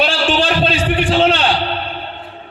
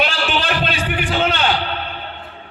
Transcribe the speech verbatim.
তোমার পরিস্থিতি ছিল না।